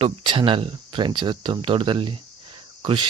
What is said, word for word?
YouTube channel friends. ಇವತ್ತು ತೋಟದಲ್ಲಿ ಕೃಷಿ